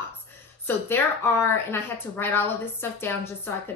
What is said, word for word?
So there are, and I had to write all of this stuff down just so I could